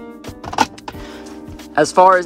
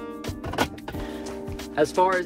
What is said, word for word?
As far as